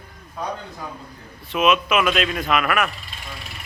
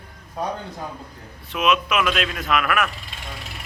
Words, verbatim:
ਸਾਰੇ ਨਿਸ਼ਾਨ ਬੱਚੇ, ਸੋ ਧੁੰਨ ਦੇ ਵੀ ਨਿਸ਼ਾਨ ਹਨਾ।